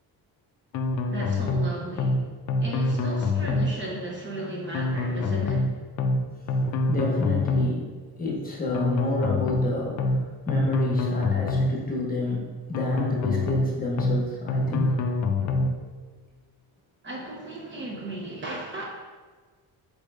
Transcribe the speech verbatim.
That's so lovely. It smells tradition that's really matter, doesn't it? Definitely, it's uh, more about the memories attached to them than the biscuits themselves, I think. I completely agree.